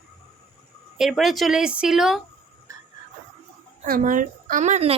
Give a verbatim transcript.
এরপরে চলে এসেছিলো আমার আমার না